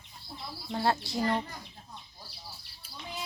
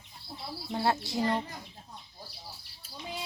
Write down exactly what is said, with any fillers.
มะละขี้นก